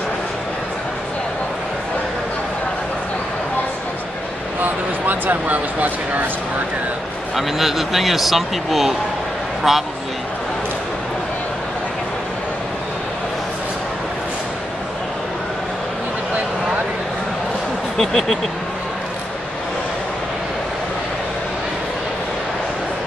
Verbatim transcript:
Well, there was one time where I was watching ours work and uh, I mean, the, the thing is, some people probably need to play the rock.